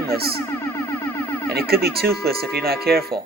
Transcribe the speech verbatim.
And it could be toothless if you're not careful.